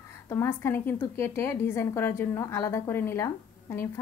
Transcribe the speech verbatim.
তো মাঝখানে কিন্তু কেটে ডিজাইন করার জন্য আলাদা করে নিলাম, মানে